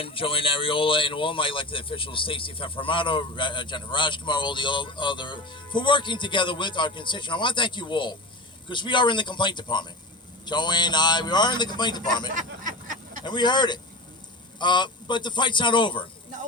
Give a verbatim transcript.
Joanne Ariola, and all my elected officials, Stacey Feffermato, uh, Jennifer Rajkumar, all the other, for working together with our constituents. I want to thank you all, because we are in the complaint department. Joanne and I, we are in the complaint department, and we heard it. Uh, but the fight's not over. No.